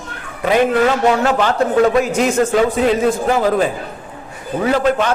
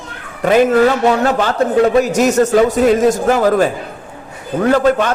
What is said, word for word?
ட்ரெயின்லாம் போனா பாத்ரூம்குள்ள போய் ஜீசஸ் லவ்ஸ்னு எழுதி வச்சுட்டு தான் வருவேன். உள்ள போய்